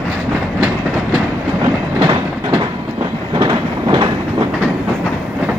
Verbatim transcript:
(no speech)